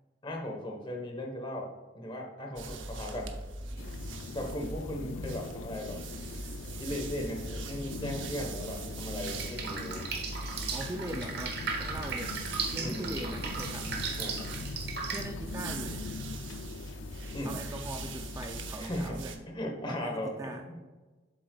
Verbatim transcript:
อ่ะผมผมเคยมีเรื่องจะเล่าหรือว่าอ่ะผมผมขอถามก่อนกับกลุ่มพวกคุณเคยแบบทำอะไรแบบที่เล่นเล่นไหมให้แจ้งเพื่อนหรือแบบทำอะไรไม่ดีอ๋อที่เล่นเหรอครับเล่าเลยเล่นที่เล่นนะเคยทำเพื่อนเล่นกีตาร์อยู่เอาแอลกอฮอล์ไปจุดไฟเขาน้ำเลยกีตาร์